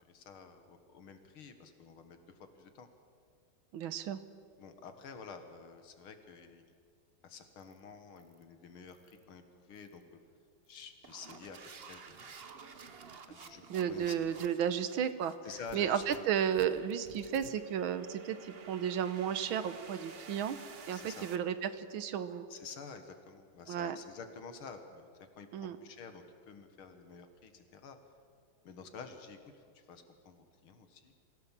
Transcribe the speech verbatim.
Et ça au au même prix parce qu'on va mettre deux fois plus de temps. Bien sûr. Bon après voilà, heu, c'est vrai qu'à certains moments, ils nous donnaient des meilleurs prix quand ils pouvaient donc heu, j'essayais à peu près de je De comprenais que de de c'était d'ajuster quoi. c'est ça Mais en fait, d'ajuster. heu, lui ce qu'il fait c'est que c'est peut-être qu'il prend déjà moins cher auprès du client et en C'est fait il ça. veut le répercuter sur vous. C'est ça exactement. Bah ça Ouais. c'est exactement ça, heu, c'est-à-dire quand il prend plus Mmh. cher donc il peut me faire des meilleurs prix et cetera. Mais dans ce cas-là, je lui dis: «Écoute, il faut que tu fasses comprendre aux clients aussi».